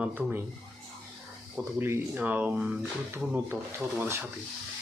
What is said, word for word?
মাধ্যমে কতগুলি গুরুত্বপূর্ণ তথ্য তোমাদের সাথে